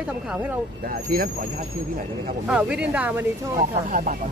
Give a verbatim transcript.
ทำข่าวให้เราทีนั้นขออนุญาตชื่อที่ไหนได้ไหมครับผมวิรินดามณีโชติค่ะ